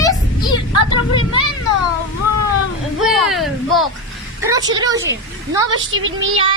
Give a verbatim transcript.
і одновременно в, в бок. Коротше, друзі, новості від Мія.